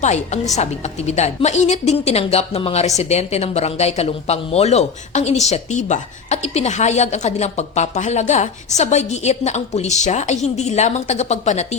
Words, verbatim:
pay ang nasabing aktibidad. Mainit ding tinanggap ng mga residente ng Barangay Kalumpang Molo ang inisyatiba at ipinahayag ang kanilang pagpapahalaga, sabay giit na ang pulisya ay hindi lamang tagapagpanatili